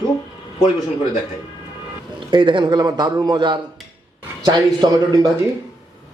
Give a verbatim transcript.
একটু পরিবেশন করে দেখাই। এই দেখেন হলো আমার দারুণ মজার চাইনিজ টমেটো ডিম ভাজি।